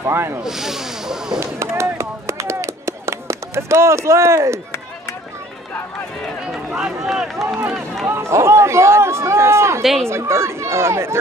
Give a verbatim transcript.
Finally. Let's go, Slay! Oh, dang, I just looked at it. It was like thirty. Uh, I meant thirty.